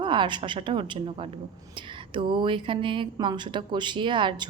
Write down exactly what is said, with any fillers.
আর শশাটা ওর জন্য কাটবো। তো এখানে মাংসটা কষিয়ে আর